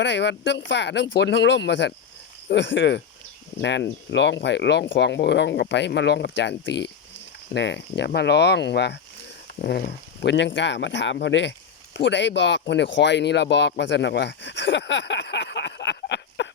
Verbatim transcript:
อะไรว่าทั้งฟ้าทั้งฝนทั้งลมมาสัตว์นั่นร้องไผ่ร้องขวางบ่ร้องกับไผ่มาร้องกับจานตีแน่อย่ามาร้องวะเพื่อนยังกล้ามาถามเขาดิผู้ใดบอกคนเนี่ยคอยนี่เราบอกมาสันหรอกว่า